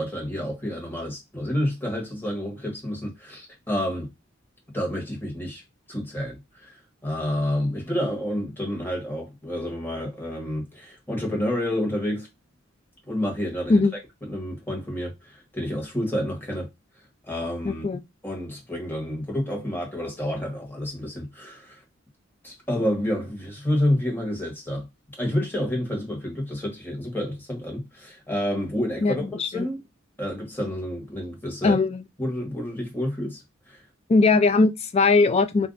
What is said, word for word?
Deutschland hier auch wieder ein normales neuseeländisches Gehalt sozusagen rumkrebsen müssen. Ähm, da möchte ich mich nicht zuzählen. Ähm, ich bin da und dann halt auch, äh, sagen wir mal, ähm, entrepreneurial unterwegs und mache hier gerade ein mhm. Getränk mit einem Freund von mir, den ich aus Schulzeiten noch kenne. Ähm, okay. Und bringen dann ein Produkt auf den Markt, aber das dauert halt auch alles ein bisschen. Aber ja, es wird irgendwie immer gesetzt da. Ich wünsche dir auf jeden Fall super viel Glück, das hört sich super interessant an. Ähm, wo in Ecuador bist du? Äh, Gibt es da eine, eine gewisse, ähm, wo, du, wo du dich wohlfühlst? Ja, wir haben zwei Orte mit